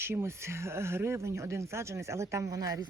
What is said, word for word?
чимось гривень один саджанець, але там вона різна.